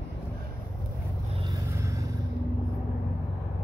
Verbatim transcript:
(no speech)